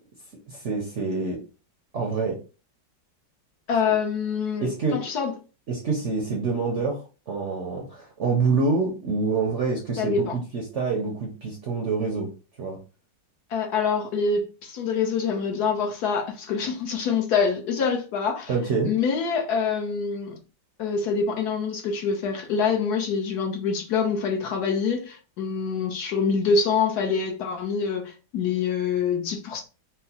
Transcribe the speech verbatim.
C'est, c'est... En vrai, Euh, est-ce quand que tu sors, est-ce que c'est c'est demandeur en, en boulot ou en vrai, est-ce que ça c'est beaucoup de dépend. fiesta et beaucoup de pistons de réseau, tu vois? Euh, alors, les pistons des réseaux, j'aimerais bien voir ça, parce que je suis en train de chercher mon stage, j'y arrive pas. Ok, Mais euh, euh, ça dépend énormément de ce que tu veux faire. Là, moi, j'ai j'ai eu un double diplôme où il fallait travailler. On- sur mille deux cents, il fallait être parmi euh, les euh, dix pour cent.